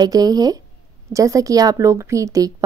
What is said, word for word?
गए हैं, जैसा कि आप लोग भी देख